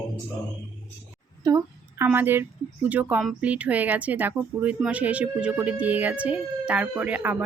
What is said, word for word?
তো আমাদের পুজো কমপ্লিট হয়ে গেছে, দেখো পুরোহিত মশাই এসে পুজো করে দিয়ে গেছে। তারপরে আবার